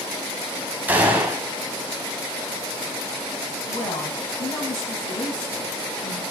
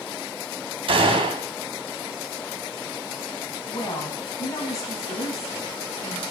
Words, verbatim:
Well, you know, Missus Daisy,